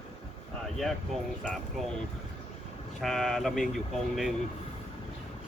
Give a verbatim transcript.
แยกกรงสามกรงชาเราเองอยู่กรงหนึ่ง